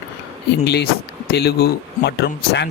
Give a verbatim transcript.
English, Telugu மற்றும் chance